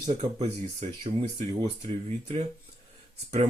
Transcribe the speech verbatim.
Така позиція, що містить гострі вітри, спрямовані